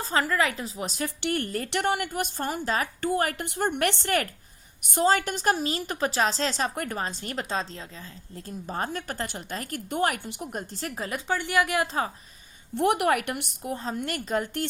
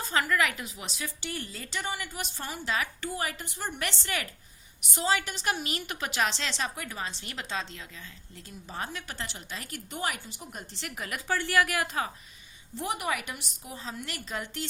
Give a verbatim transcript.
one hundred items was fifty. Later on it was found that two items were misread. सौ items का mean तो पचास है, ऐसा आपको एडवांस में ही बता दिया गया है, लेकिन बाद में पता चलता है कि दो आइटम्स को गलती से गलत पढ़ लिया गया था। वो दो आइटम्स को हमने गलती